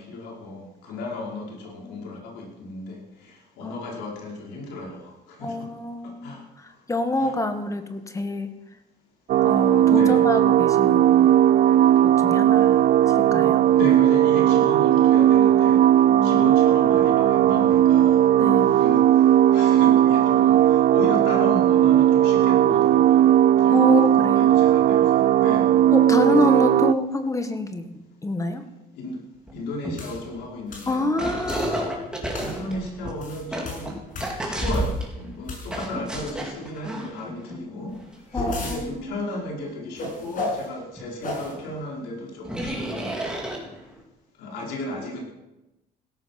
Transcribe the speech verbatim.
필요하고 그나라 언어도 좀 공부를 하고 있는데 언어가 저한테는 좀 힘들어요. 어, 영어가 아무래도 제일 어, 도전하고 네. 계신 것 중에 하나실까요? 네, 그래서 이게 기본으로 돼야 되는데 기본처럼 많이 안 나오니까 네. 그게 좀 오히려 다른 언어는 좀 쉽게 나오더라고요. 어, 그래요? 잘안 되면서. 네. 어, 다른 언어도 하고 계신 게 있나요? 인, 인도네시아어 좀 하고 있는데 아 인도네시아어는 좀 쉬워요. 뭐 똑같은 알파벳을 쓰기는 하는데 발음이 틀리고 어. 좀 표현하는 게 되게 쉽고 제가 제 생각을 표현하는데도 좀 아직은 아직은